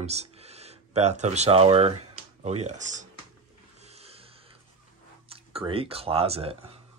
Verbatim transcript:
Bathtub shower. Oh yes. Great closet.